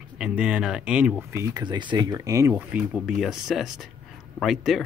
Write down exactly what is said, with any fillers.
and then an annual fee, because they say your annual fee will be assessed right there.